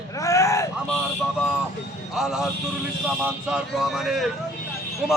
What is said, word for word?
আমার বাবা আল আব্দুল ইসলাম আনসার প্রমাণিক